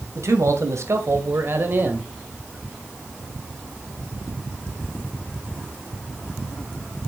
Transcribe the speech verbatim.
The tumult and the scuffle were at an end.